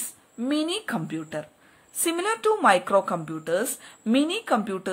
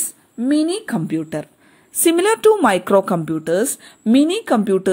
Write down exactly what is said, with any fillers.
Mini computer. Similar to microcomputers, mini computers